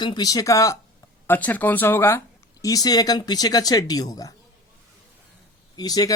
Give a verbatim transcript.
अंक पीछे का अक्षर कौन सा होगा? ई से एक अंक पीछे का अक्षर डी होगा। ई से एक